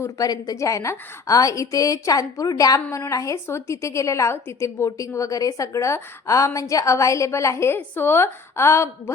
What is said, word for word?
दूरपर्यंत जे आहे ना इथे चांदपूर डॅम म्हणून आहे, सो तिथे गेलेलो आहोत. तिथे बोटिंग वगैरे सगळं म्हणजे अवेलेबल आहे. सो